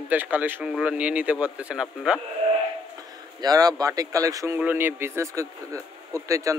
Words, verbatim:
Dress কালেকশনগুলো নিয়ে নিতে পারতেছেন আপনারা। যারা বাটিক কালেকশনগুলো নিয়ে বিজনেস করতে চান